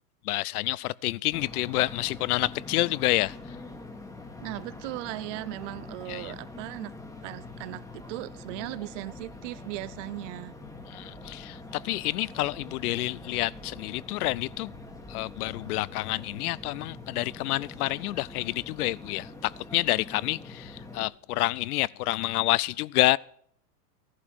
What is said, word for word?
Bahasanya overthinking gitu ya, meskipun anak kecil juga ya. Nah, betul lah ya, memang Ya, uh, ya. apa anak anak itu sebenarnya lebih sensitif biasanya. Hmm. Tapi ini kalau Ibu Deli lihat sendiri tuh Randy tuh uh, baru belakangan ini atau emang dari kemarin-kemarinnya udah kayak gini juga ya Bu ya? Takutnya dari kami uh, kurang ini ya, kurang mengawasi juga.